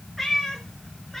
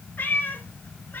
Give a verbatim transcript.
(no speech)